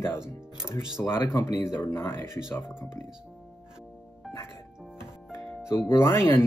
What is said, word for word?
thousand. There's just a lot of companies that were not actually software companies. Not good. So relying on